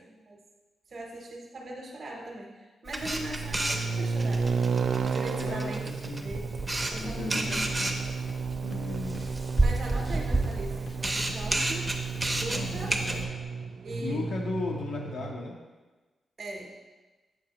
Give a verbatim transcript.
Mas se eu assistisse, talvez eu chorava também. Mas a animação não é chorar. Definitivamente. Mas anota aí nessa lista. Luca e... Luca do, do Moleque d'Água, né? É.